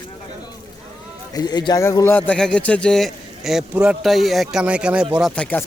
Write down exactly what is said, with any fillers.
এই এই জায়গাগুলো দেখা গেছে যে পুরাটাই কানায় কানায় ভরা থাকে।